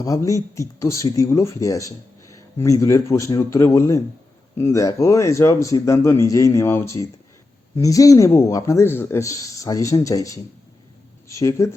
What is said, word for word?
ভাবলেই তিক্ত স্মৃতিগুলো ফিরে আসে। মৃদুলের প্রশ্নের উত্তরে বললেন, দেখো এসব সিদ্ধান্ত নিজেই নেওয়া উচিত। নিজেই নেব, আপনাদের সাজেশন চাইছি। সেক্ষেত্রে